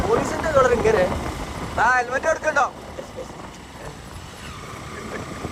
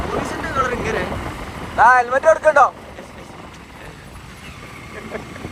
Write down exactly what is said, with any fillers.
പോലീസിന്റെ കളർ ഇങ്ങനെ ഹെൽമെറ്റ് എടുക്കണ്ടോ?